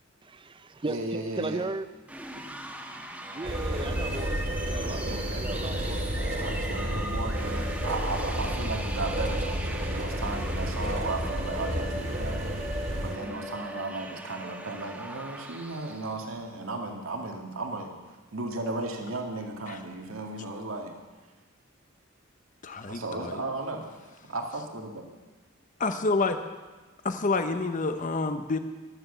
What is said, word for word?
Yeah, yeah, can, yeah, can I be yeah. heard? Yeah, yeah, yeah, I got more. I got a lot more. I got a lot more. More. I feel like it got better. It was time for that solo while like, oh yeah, but then it was time around like it's kind of like, oh shit, you know what I'm saying? And I'm a, I'm a, I'm a new generation young nigga kind of, you feel me? So it's like, so it's, I don't know. I fuck with it. I feel like, I feel like you need to um be